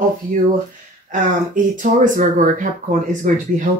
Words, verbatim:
of you. Um, a Taurus, Virgo, or Capricorn is going to be helping